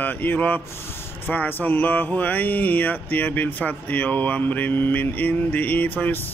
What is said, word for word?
فعسى الله أن يأتي بالفتح أو أمر من عنده